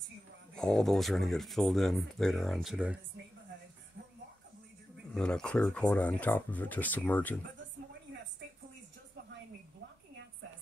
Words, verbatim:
All those are going to get filled in later on today. And then a clear coat on top of it, just submerging.